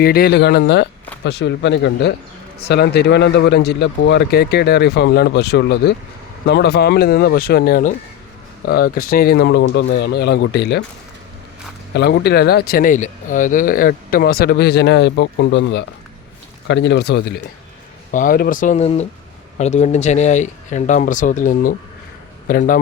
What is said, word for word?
വീഡിയോയിൽ കാണുന്ന പശു വിൽപ്പനയ്ക്കുണ്ട്. സ്ഥലം തിരുവനന്തപുരം ജില്ല പൂവാർ കെ കെ ഡയറി ഫാമിലാണ് പശു ഉള്ളത്. നമ്മുടെ ഫാമിൽ നിന്ന പശു തന്നെയാണ്. കൃഷ്ണഗിരി നമ്മൾ കൊണ്ടുവന്നതാണ്. ഇളംകുട്ടിയിൽ ഇളംകുട്ടിയിലല്ല ചെന്നൈയിൽ, അതായത് എട്ട് മാസം അടുപ്പിച്ച് ചെന ആയപ്പോൾ കൊണ്ടുവന്നതാണ് കടിഞ്ഞിൽ പ്രസവത്തിൽ. അപ്പോൾ ആ ഒരു പ്രസവം നിന്ന് അടുത്ത് വീണ്ടും ചെനയായി രണ്ടാം പ്രസവത്തിൽ നിന്നു. രണ്ടാം